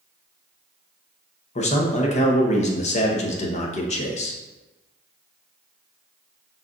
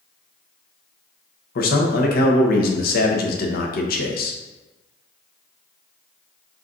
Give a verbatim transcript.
For some unaccountable reason, the savages did not give chase.